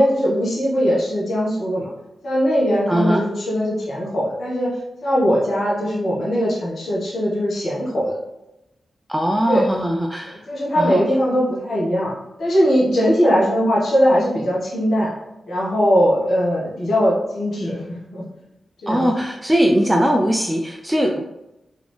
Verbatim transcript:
是无锡不也是江苏的嘛，像那边他们就是嗯哼。吃的是甜口的，但是像我家就是我们那个城市吃的就是咸口的。哦，哈对，哈哈，就是它每个地哦。方都不太一样，但是你整体来说的话，吃的还是比较清淡，然后，呃，比较精致，这样。哦，所以你讲到无锡，所以